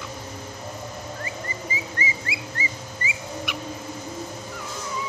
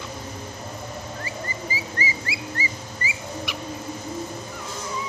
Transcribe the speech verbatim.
(no speech)